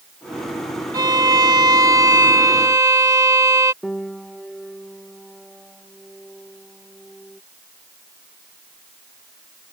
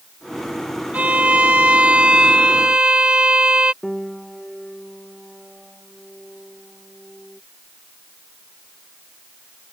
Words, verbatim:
(no speech)